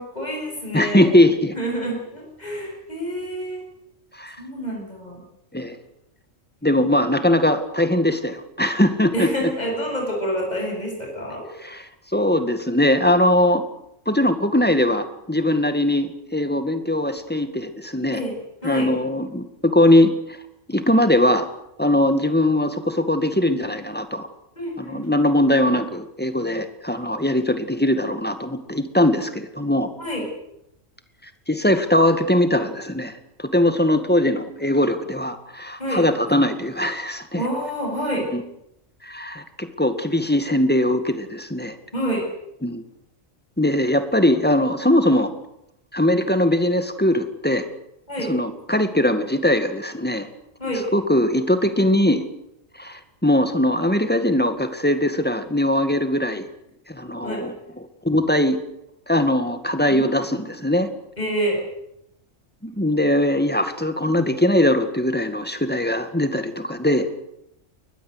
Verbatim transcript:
かっこいいですね。ええ、そうなんだ。えー、でもまあなかなか大変でしたよ。え、どんなところが大変でしたか？そうですね。あの、もちろん国内では自分なりに英語を勉強はしていてですね、ええ、あはい。の、向こうに行くまでは、あの、自分はそこそこできるんじゃないかなと。うんあの、何の問題もなく英語で、あの、やり取りできるだろうなと思って行ったんですけれども、はい。実際蓋を開けてみたらですね、とてもその当時の英語力では歯がはい。立たないというかですね、ああ、はい。結構厳しい洗礼を受けてですね、はい。うん、で、やっぱりあのそもそもアメリカのビジネススクールってそはい。のカリキュラム自体がですね、すはい。ごく意図的にもうそのアメリカ人の学生ですら音を上げるぐらいあのはい。重たいあの課題を出すんですね。ええ、で、いや、普通こんなできないだろうっていうぐらいの宿題が出たりとかで、